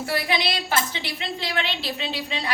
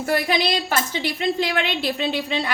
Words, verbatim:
তো এখানে পাঁচটা ডিফারেন্ট ফ্লেভারের ডিফারেন্ট ডিফারেন্ট